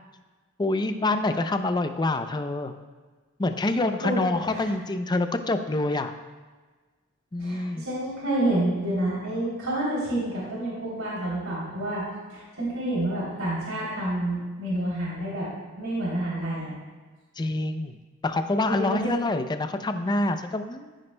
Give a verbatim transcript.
อุ๊ยบ้านไหนก็ทำอร่อยกว่าเธอเหมือนแค่โยนคนอเข้าไปจริงๆเธอแล้วก็จบเลยอ่ะอืมฉันเคยเห็นอยู่นะไอ้เขาน่าจะชินกับต้มยำกุ้งบ้านเขาหรือเปล่าเพราะว่าฉันเคยเห็นว่าแบบต่างชาติทำเมนูอาหารได้แบบไม่เหมือนอาหารไทยอ่ะจริงแต่เขาก็ว่าอร่อยอร่อยกันนะเขาทำหน้าฉันก็อืม